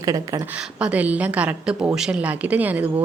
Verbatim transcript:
കിടക്കുകയാണ്. അപ്പോൾ അതെല്ലാം കറക്റ്റ് പോർഷനിലാക്കിയിട്ട് ഞാനിതുപോലെ